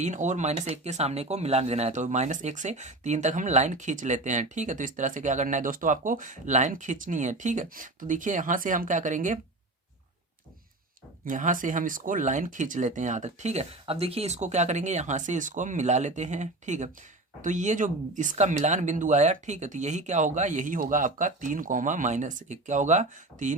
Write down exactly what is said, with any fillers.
तीन और माइनस एक के सामने को मिला देना है। तो माइनस एक से तीन तक हम लाइन खींच लेते हैं, ठीक है। तो इस तरह से क्या करना है दोस्तों, आपको लाइन खींचनी है, ठीक है। तो देखिए यहाँ से हम क्या करेंगे, यहाँ से हम इसको लाइन खींच लेते हैं यहाँ तक, ठीक है। अब देखिए इसको क्या करेंगे, यहाँ से इसको हम मिला लेते हैं, ठीक है। तो ये जो इसका मिलान बिंदु आया, ठीक है, तो यही क्या होगा, यही होगा आपका तीन कॉमा माइनस एक, क्या होगा, तीन